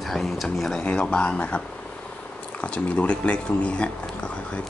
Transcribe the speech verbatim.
ไทยจะมีอะไรให้เราบ้างนะครับก็จะมีรูเล็กๆตรงนี้ฮะก็ค่อย